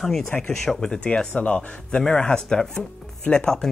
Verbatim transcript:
Time you take a shot with a D S L R, the mirror has to flip up and